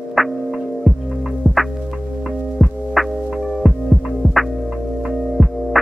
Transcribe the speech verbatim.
(no speech)